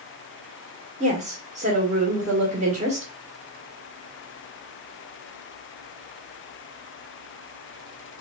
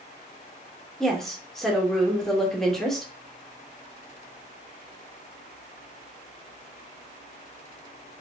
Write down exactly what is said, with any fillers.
"Yes," said O'Roon, with a look of interest.